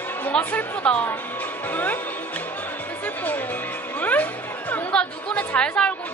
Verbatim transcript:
뭔가 슬프다. 왜? 왜 슬퍼? 왜? 뭔가 누구네 잘 살고